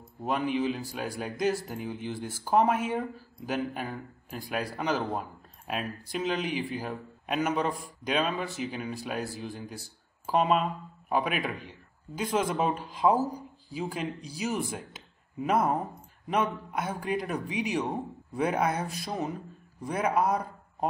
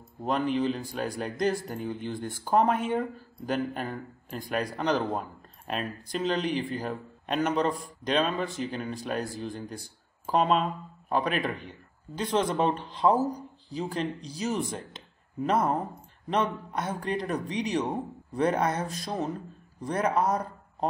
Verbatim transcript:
one you will initialize like this, then you will use this comma here, then and initialize another one. And similarly, if you have n number of data members, you can initialize using this comma operator here. This was about how you can use it. Now, now I have created a video where I have shown where are